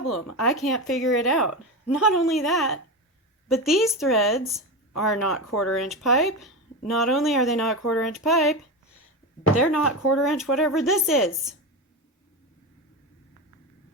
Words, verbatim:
problem. I can't figure it out. Not only that, but these threads are not quarter inch pipe. Not only are they not quarter inch pipe, they're not quarter inch whatever this is.